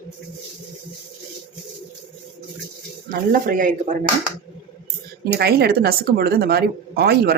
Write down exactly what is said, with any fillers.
நல்லா ஃப்ரை ஆகிருக்கு பாருங்கள். நீங்கள் கையில் எடுத்து நசுக்கும் பொழுது இந்த மாதிரி ஆயில் வர